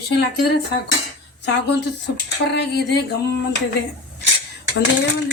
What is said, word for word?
Whistle ಹಾಕಿದರೆ ಸಾಕು ಸಾಕು ಅಂತ ಸೂಪರಾಗಿದೆ, ಗಮ್ ಅಂತಿದೆ. ಒಂದೇ ಒಂದು